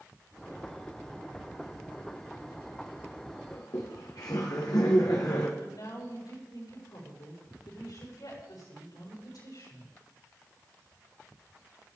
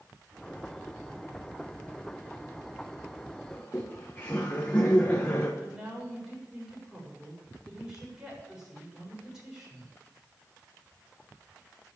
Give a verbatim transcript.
Now you did think it probable that we should get the seat on the petition.